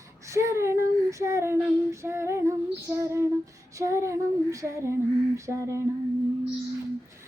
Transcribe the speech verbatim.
ശരണം ശരണം ശരണം ശരണം ശരണം ശരണം ശരണം.